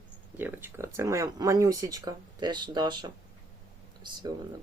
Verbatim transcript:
Дівчинка, це моя манюсечка, теж Даша. Ось вона